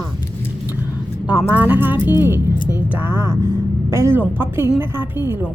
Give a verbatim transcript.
ต่อมานะคะพี่นี่จ้าเป็นหลวงพ่อพลิ้งนะคะพี่หลวง